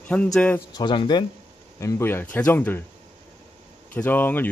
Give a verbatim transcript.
현재 저장된 엠브이알 계정들 계정을